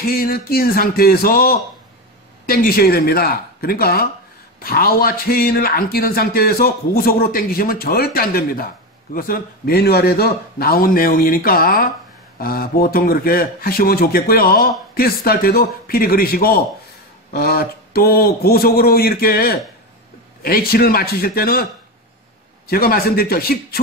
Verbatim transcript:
체인을 낀 상태에서 당기셔야 됩니다. 그러니까 바와 체인을 안 끼는 상태에서 고속으로 당기시면 절대 안 됩니다. 그것은 매뉴얼에도 나온 내용이니까 아, 보통 그렇게 하시면 좋겠고요. 테스트 할 때도 필히 그리시고 어, 또 고속으로 이렇게 H를 맞추실 때는 제가 말씀드렸죠. 십 초